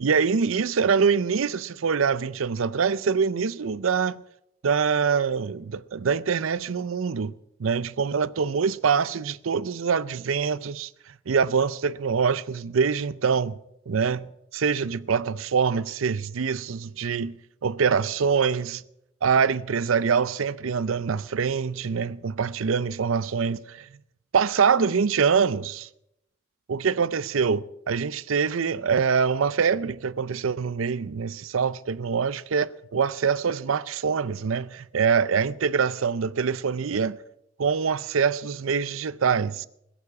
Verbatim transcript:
E aí, isso era no início, se for olhar vinte anos atrás, isso era o início da, da, da, da internet no mundo, né? De como ela tomou espaço de todos os adventos e avanços tecnológicos desde então, né? Seja de plataforma, de serviços, de operações, a área empresarial sempre andando na frente, né? Compartilhando informações. Passado vinte anos, o que aconteceu? A gente teve é, uma febre que aconteceu no meio, nesse salto tecnológico, que é o acesso aos smartphones, né? É, é a integração da telefonia com o acesso dos meios digitais.